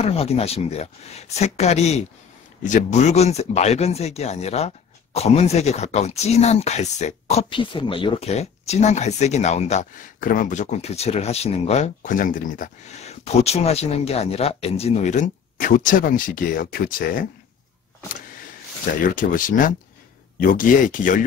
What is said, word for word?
색깔을 확인하시면 돼요. 색깔이 이제 묽은, 맑은 색이 아니라 검은색에 가까운 진한 갈색, 커피색 막 이렇게 진한 갈색이 나온다. 그러면 무조건 교체를 하시는 걸 권장드립니다. 보충하시는 게 아니라 엔진 오일은 교체 방식이에요. 교체. 자, 이렇게 보시면 여기에 이렇게 연료